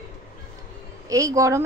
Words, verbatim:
এই গরমে